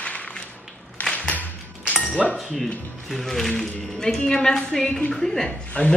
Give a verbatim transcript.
What you doing? Making a mess so you can clean it. I know.